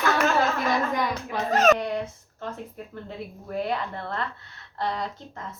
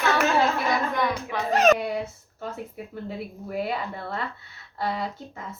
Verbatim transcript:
Closing statement dari gue adalah uh, kita